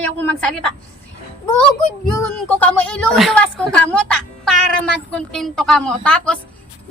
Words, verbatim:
Ayaw ko magsalita. Bugod yun ko kamo, iluluwas ko kamo ta, para magkontento kamo. Tapos